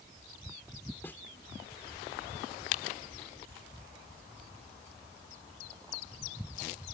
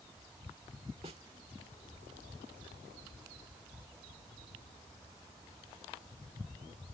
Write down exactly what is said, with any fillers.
(no speech)